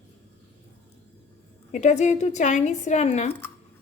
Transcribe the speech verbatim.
এটা যেহেতু চাইনিজ রান্না